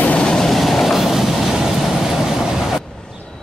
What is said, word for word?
(no speech)